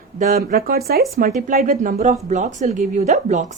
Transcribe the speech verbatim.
The record size multiplied with number of blocks will give you the block